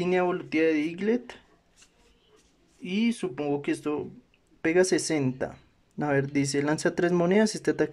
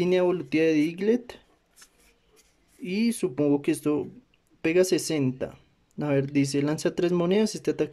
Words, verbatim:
Línea volutida de Diglett. Y supongo que esto pega sesenta. A ver, dice lanza tres monedas. Este ataque